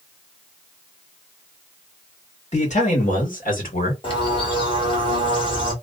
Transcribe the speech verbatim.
The Italian was, as it were,